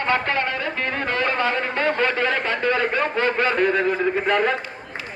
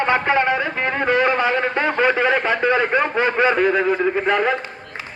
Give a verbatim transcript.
மக்கள் அனைவரும் வீதி நூறு வாகனங்கள் போட்டிகளை கண்டு வரைக்கும் போக்குவரத்து இருக்கின்றார்கள்.